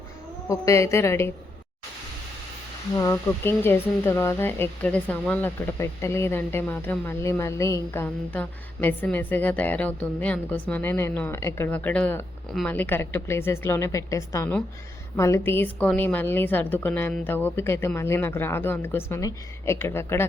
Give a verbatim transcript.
పప్పు అయితే ready. Cooking చేసిన తర్వాత ఎక్కడి సామాన్లు అక్కడ పెట్టలేదంటే మాత్రం మళ్ళీ మళ్ళీ ఇంకా అంతా మెస్సి మెస్సిగా తయారవుతుంది. అందుకోసమనే నేను ఎక్కడక్కడ మళ్ళీ కరెక్ట్ ప్లేసెస్లోనే పెట్టేస్తాను. మళ్ళీ తీసుకొని మళ్ళీ సర్దుకునేంత ఓపిక అయితే మళ్ళీ నాకు రాదు. అందుకోసమనే ఎక్కడెక్కడ